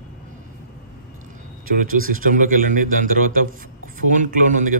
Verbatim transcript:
చూడొచ్చు సిస్టంలోకి వెళ్ళండి. దాని తర్వాత ఫోన్ క్లోన్ ఉంది కదా,